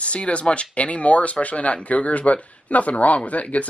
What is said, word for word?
see it as much anymore, especially not in cougars, but nothing wrong with it. It gets